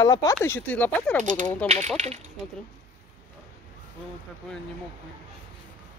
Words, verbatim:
А лопата еще? Ты лопатой работал? Вон там лопата, смотрю. Был такой, не мог вытащить.